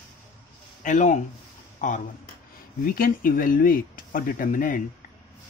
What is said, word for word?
along R one. We can evaluate a determinant